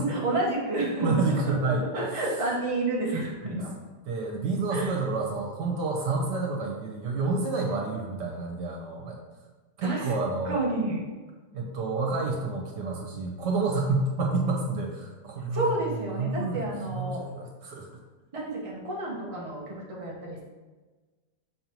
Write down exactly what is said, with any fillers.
同じく同じくはいさんにんいるんですけど、でビーズのすごいところはその本当さん世代とかよん世代もあり得るみたいな感じで、あの結構あのえっと若い人も来てますし、子供さんもいますんで、そうですよね。だってあの何でしたっけ、コナンとかの曲とかやったり